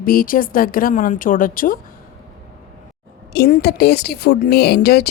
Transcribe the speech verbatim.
Beaches దగ్గర మనం చూడొచ్చు. ఇంత టేస్టీ ఫుడ్ని ఎంజాయ్